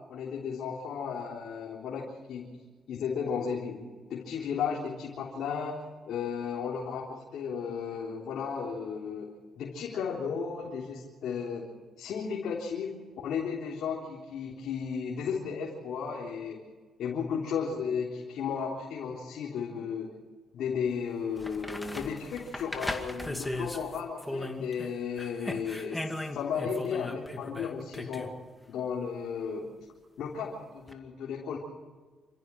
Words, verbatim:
On était des enfants euh, voilà, qui, qui, qui étaient dans des, des petits villages, des petits patelins. Euh, on leur rapportait euh, voilà, euh, des petits cadeaux, des gestes euh, significatifs. On était des gens qui, qui, qui des S D F quoi, et, et beaucoup de choses euh, qui, qui m'ont appris aussi de, de des, des, euh, des trucs sur euh, this is folding des, handling and folding a paper bag. Take two. Dans le, le cadre de, de l'école.